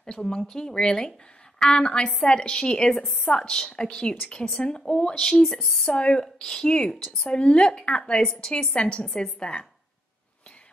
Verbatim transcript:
little monkey, really. And I said she is such a cute kitten, or she's so cute. So look at those two sentences there.